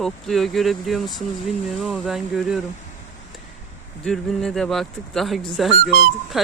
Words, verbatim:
topluyor. Görebiliyor musunuz bilmiyorum ama ben görüyorum. Dürbünle de baktık, daha güzel gördük.